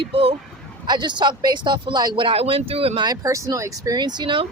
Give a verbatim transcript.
people, I just talk based off of like what I went through in my personal experience, you know.